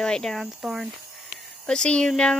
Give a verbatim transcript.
Light down at the barn. But see you down